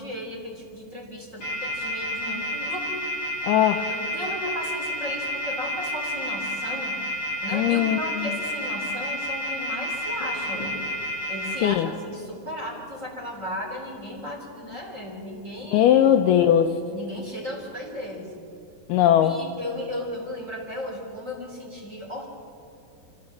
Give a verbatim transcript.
ele, aquele tipo de entrevista, é. Tenta ter paciência para isso, porque para o pessoal sem noção, né? Hum. E o pior que esses sem noção são quem mais se acham, né? Eles se Sim. acham assim, super aptos àquela vaga, ninguém bate, né? Ninguém. Meu Deus. Ninguém chega aos pés deles. Não. E eu, eu, eu me lembro até hoje como eu me senti